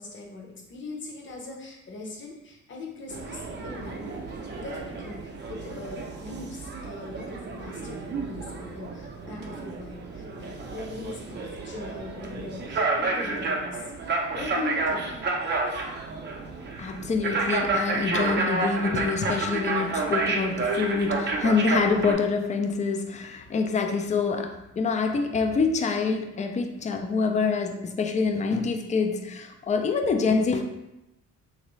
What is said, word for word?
first time or experiencing it as a resident, I think Christmas in Bangalore, it uh, leaves a lot of lasting memories in the back of your mind. Memories of joy, memories of so, ladies and gentlemen, that was something else. That was. Absolutely, I enjoyed agree with you, especially when you spoke about the food and the Harry Potter references. Exactly. So, you know, I think every child, every child, whoever has, especially the nineties kids, or even the Gen Z